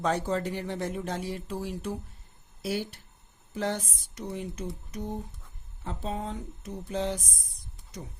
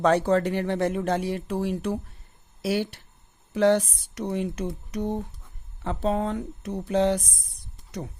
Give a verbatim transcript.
Y coordinate में value डालिए two into eight plus two into two upon two plus two.